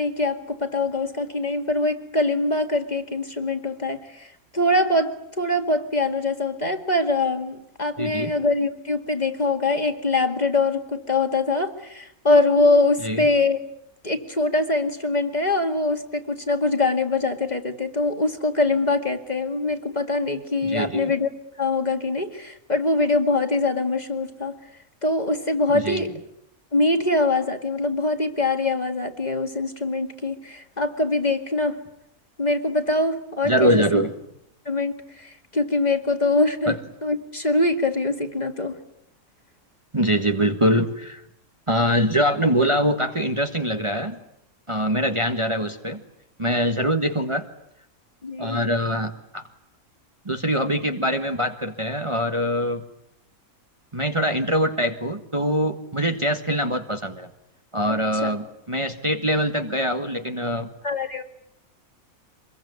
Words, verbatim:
नहीं कि आपको पता होगा उसका कि नहीं, पर वो एक कलिम्बा करके एक इंस्ट्रूमेंट होता है, थोड़ा बहुत थोड़ा बहुत पियानो जैसा होता है। पर अ, जी आपने जी अगर यूट्यूब पे देखा होगा, एक लैब्राडोर कुत्ता होता था और वो उस पे जी। एक छोटा सा इंस्ट्रूमेंट है और वो उस पे कुछ ना कुछ गाने बजाते रहते थे, तो उसको कलिम्बा कहते हैं। मेरे को पता नहीं कि जी जी आपने वीडियो देखा होगा कि नहीं, बट वो वीडियो बहुत ही ज़्यादा मशहूर था। तो उससे बहुत जी ही मीठी आवाज़ आती है, मतलब बहुत ही प्यारी आवाज़ आती है उस इंस्ट्रूमेंट की। आप कभी देखना, मेरे को बताओ और जरूर कैसे सीख जरूर। इंस्ट्रूमेंट, क्योंकि मेरे को तो मैं शुरू ही कर रही हूँ सीखना तो। जी जी बिल्कुल। अ, जो आपने बोला वो काफी इंटरेस्टिंग लग रहा है। अ, मेरा ध्यान जा रहा है उस पे, मैं जरूर देखूंगा। और जी अ, दूसरी हॉबी के बारे में बात करते हैं। और अ, मैं थोड़ा इंट्रोवर्ट टाइप हूँ, तो मुझे चेस खेलना बहुत पसंद है। और अच्छा। अ, मैं स्टेट लेवल तक गया हूँ, लेकिन अ, अरे